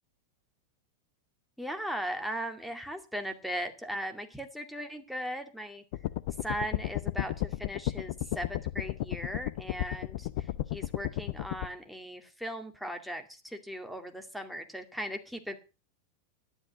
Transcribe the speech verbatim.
Yeah, um, it has been a bit. Uh, my kids are doing good. My son is about to finish his seventh grade year, and he's working on a film project to do over the summer to kind of keep it